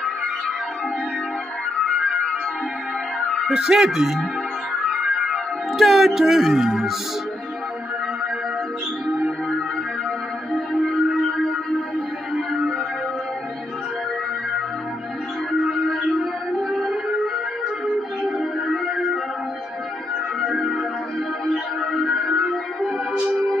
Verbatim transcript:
Setting database.